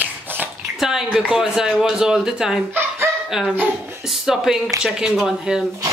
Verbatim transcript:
time because I was all the time um, stopping, checking on him.